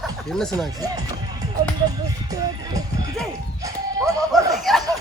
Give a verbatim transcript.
என்ன ஸ்நாக்ஸ்?